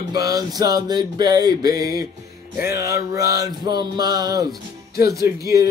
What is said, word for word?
On Sunday, baby, and I run for miles just to get